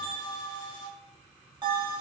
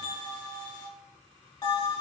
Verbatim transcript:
(no speech)